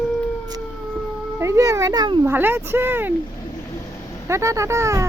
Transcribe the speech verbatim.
এই যে ম্যাডাম ভালো আছেন? Tata tata.